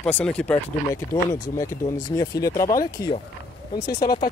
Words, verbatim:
Passando aqui perto do McDonald's, o McDonald's, minha filha trabalha aqui, ó. Eu não sei se ela tá